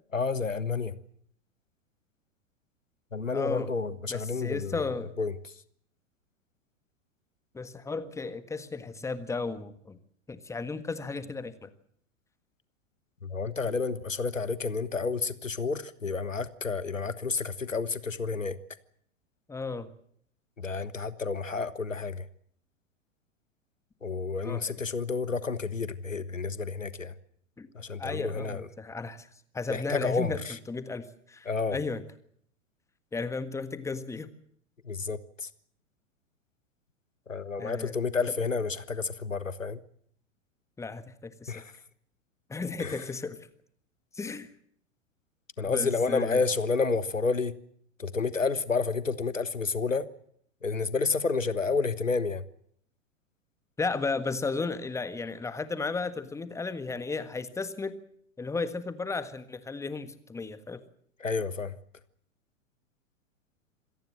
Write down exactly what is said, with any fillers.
اه زي المانيا. المانيا اه برضو بيبقوا بس شغالين بال- لسه. بالبوينت. بس حوار ك- كشف الحساب ده و... في عندهم كذا حاجة كده رخمة. هو انت غالبا بيبقى شرط عليك ان انت اول ست شهور يبقى معاك يبقى معاك فلوس تكفيك اول ست شهور هناك. اه ده انت حتى لو محقق كل حاجه. وان اه ست شهور دول رقم كبير بالنسبه لهناك يعني، عشان تعمله ايوه اه هنا انا حس- حسبناها محتاج لقينا عمر. ثلاثمائة ألف. اه ايوه يعني فاهم تروح تتجوز فيهم. بالظبط. لو معايا آه. تلتمية ألف طب هنا مش هحتاج أسافر بره، فاهم؟ لا هتحتاج تسافر. هتحتاج تسافر. أنا قصدي لو بس أنا معايا آه، شغلانة موفرة لي تلتمية ألف، بعرف أجيب تلتمية ألف بسهولة. بالنسبة لي السفر مش هيبقى أول اهتمام يعني. لا ب- بس اظن لا يعني لو حد معاه بقى ثلاثمائة ألف يعني ايه هيستثمر اللي هو يسافر بره عشان نخليهم ستمية فاهم. أيوه فاهم.